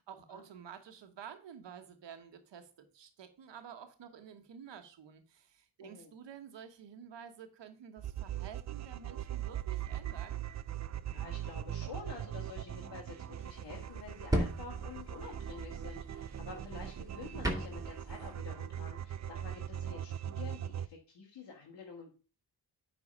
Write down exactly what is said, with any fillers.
Auch Aha. automatische Warnhinweise werden getestet, stecken aber oft noch in den Kinderschuhen. Denkst Oh. du denn, solche Hinweise könnten das Verhalten der Menschen wirklich ändern? Ja, ich glaube schon, also dass solche Hinweise jetzt wirklich helfen, wenn sie einfach und unaufdringlich sind. Aber vielleicht gewöhnt man sich ja mit der Zeit auch wiederum dran. Sag mal, gibt es denn jetzt Studien, wie effektiv diese Einblendungen